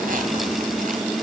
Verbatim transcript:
(no speech)